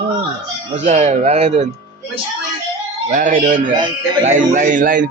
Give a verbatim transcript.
Oh, what's that? Lari dun. Lari dun. Line, line, line.